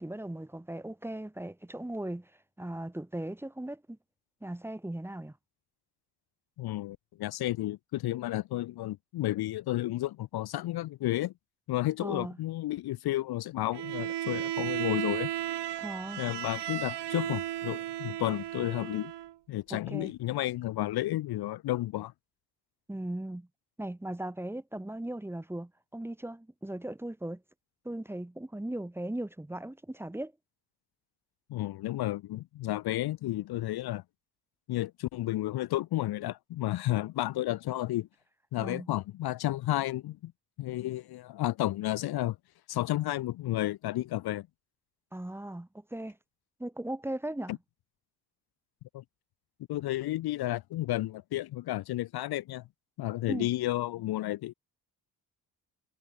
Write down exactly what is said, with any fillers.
thì bắt đầu mới có vé ok, vé chỗ ngồi à, tử tế, chứ không biết nhà xe thì thế nào nhỉ? Ừ. Nhà xe thì cứ thế mà đặt thôi, còn bởi vì tôi thấy ứng dụng nó có sẵn các cái ghế ấy, nhưng mà hết chỗ nó Ờ, cũng bị fail, nó sẽ báo là chỗ đấy đã có người ngồi rồi ấy. ờ, Nên là bà cứ đặt trước khoảng độ một tuần tôi thấy hợp lý, để tránh ok. bị nhỡ may vào lễ thì nó đông quá. Ừ. Này, mà giá vé tầm bao nhiêu thì là vừa? Ông đi chưa? Giới thiệu tôi với. Tôi thấy cũng có nhiều vé, nhiều chủng loại, cũng chả biết. Ừ. Nếu mà giá vé thì tôi thấy là như là trung bình với hôm nay tôi cũng phải người đặt mà bạn tôi đặt cho thì giá Ờ, vé khoảng ba trăm hai mươi, à, tổng là sẽ là sáu trăm hai mươi một người cả đi cả về. à, ok. Thế cũng ok phết nhỉ? Tôi thấy đi Đà Lạt cũng gần và tiện, với cả trên đấy khá đẹp nha, bà có thể Ừ. đi ờ, mùa này thì